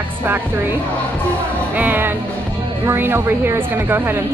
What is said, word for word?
Factory, and Maureen over here is going to go ahead and